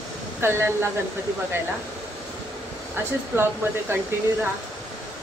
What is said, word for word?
कल्याणला गणपती बघायला. असेच ब्लॉगमध्ये कंटिन्यू राहा.